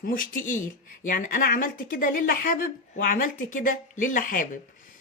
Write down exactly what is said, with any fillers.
مش تقيل. يعني انا عملت كده للي حابب وعملت كده للي حابب.